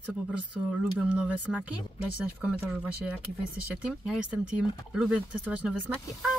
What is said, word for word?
co po prostu lubią nowe smaki. Dajcie znać w komentarzu właśnie, jaki wy jesteście team. Ja jestem team, lubię testować nowe smaki,